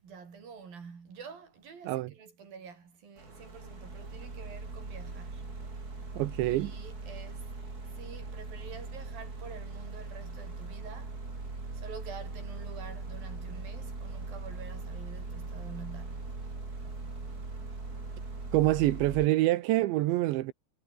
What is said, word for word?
Ya tengo una. Yo, yo ya A sé ver, que respondería, sí, cien por ciento, pero tiene que ver con viajar. ok. Y es si preferirías viajar por el mundo el resto de tu vida, solo quedarte en un lugar durante un mes o nunca volver a salir de tu estado natal. ¿Cómo así? Preferiría que, vuelve a repetir.